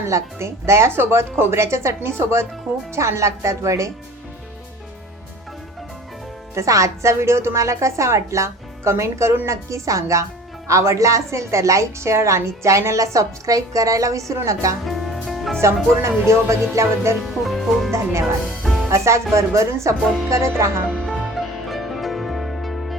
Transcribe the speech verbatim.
लागते. दह्यासोबत, खोबऱ्याच्या चटणीसोबत खूप छान लागतात वडे. तसा आजचा व्हिडिओ तुम्हाला कसा वाटला कमेंट करून नक्की सांगा. आवडला असेल तर लाईक, शेअर आणि चॅनलला सबस्क्राईब करायला विसरू नका. संपूर्ण व्हिडिओ बघितल्याबद्दल खूप खूप धन्यवाद. असाच भरभरून सपोर्ट करत राहा.